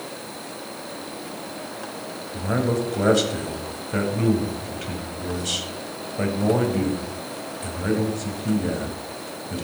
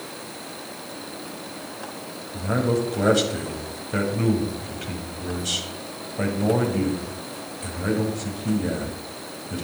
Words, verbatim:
And I left Glassdale at noon, continued Royce. I'd no idea, and I don't think he had,